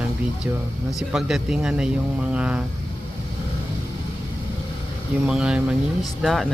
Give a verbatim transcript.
ang video. Kasi pagdatingan na yung mga yung mga mangingisda